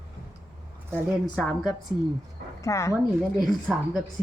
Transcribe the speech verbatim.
แต่เด่นสามกับสี่ค่ะวันนี้เนี่ยเด่นสามกับสี่